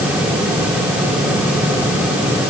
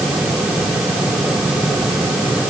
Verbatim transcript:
(no speech)